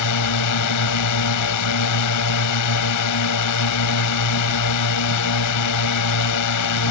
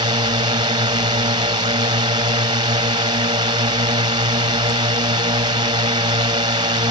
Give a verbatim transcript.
(no speech)